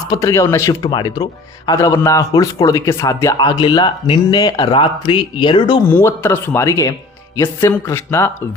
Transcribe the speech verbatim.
ಆಸ್ಪತ್ರೆಗೆ ಅವನ್ನ ಶಿಫ್ಟ್ ಮಾಡಿದ್ರು, ಆದರೆ ಅವನ್ನ ಉಳಿಸ್ಕೊಳ್ಳೋದಕ್ಕೆ ಸಾಧ್ಯ ಆಗಲಿಲ್ಲ. ನಿನ್ನೆ ರಾತ್ರಿ ಎರಡು ಮೂವತ್ತರ ಸುಮಾರಿಗೆ ಎಸ್ ಎಂ ಕೃಷ್ಣ